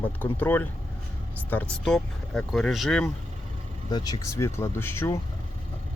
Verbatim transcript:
Клімат-контроль, старт-стоп, екорежим, датчик світла, дощу.